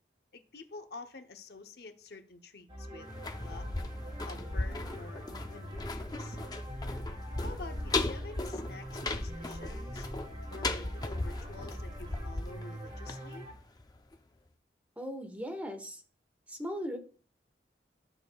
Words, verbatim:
Like people often associate certain treats with luck, comfort, or even routines. How about you? Do you have any snack superstitions or you know rituals that you follow religiously? Oh, yes. Small